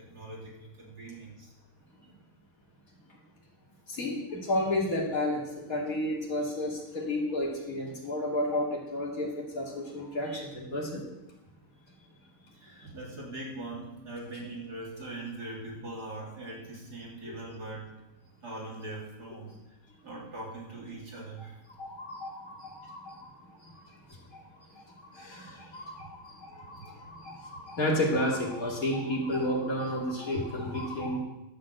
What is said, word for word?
technological convenience. See, it's always that balance, the convenience versus the deeper experience. What about how technology affects our social interactions in person? That's a big one. I've been in restaurants where people are at the same table but all on their phones, not talking to each other. That's a classic. Or seeing people walk down on the street completely